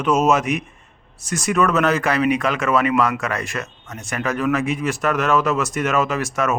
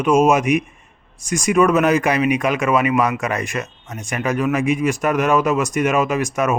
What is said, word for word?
થતો હોવાથી CC road બનાવી કાયમી નિકાલ કરવાની માંગ કરાઈ છે અને સેન્ટ્રલ ઝોનના ગીચ વિસ્તાર ધરાવતા વસ્તી ધરાવતા વિસ્તારો